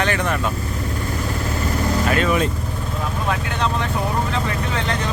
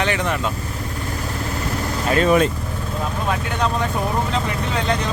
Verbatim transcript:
ഇടുന്നുണ്ടോ, അടിപൊളി. നമ്മൾ വണ്ടി എടുക്കാൻ പോകുന്ന ഷോറൂമിന്റെ ഫ്രണ്ടിൽ എല്ലാം